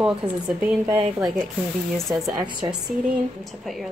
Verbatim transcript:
because it's a beanbag, like it can be used as extra seating to put your